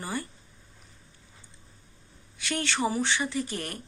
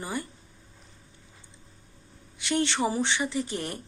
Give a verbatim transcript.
নয়, সেই সমস্যা থেকে